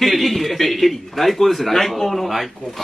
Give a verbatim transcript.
ペリー、ペリー。来航ですよ、来航。来航か。